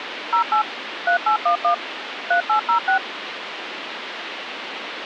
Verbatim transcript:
(no speech)